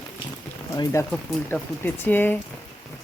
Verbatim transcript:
ওই দেখো ফুলটা ফুটেছে।